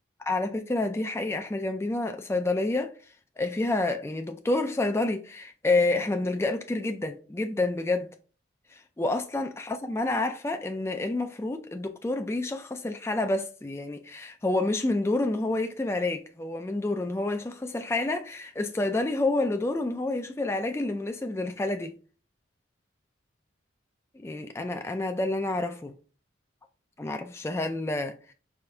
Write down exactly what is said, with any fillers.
على فكرة دي حقيقة، احنا جنبنا صيدلية آه، فيها يعني دكتور صيدلي. آه، احنا بنلجأ له كتير جدا جدا بجد. واصلا حسب ما انا عارفة ان المفروض الدكتور بيشخص الحالة بس، يعني هو مش من دوره ان هو يكتب علاج، هو من دوره ان هو يشخص الحالة. الصيدلي هو اللي دوره ان هو يشوف العلاج اللي مناسب للحالة دي. يعني انا انا ده اللي انا اعرفه. انا اعرفش هل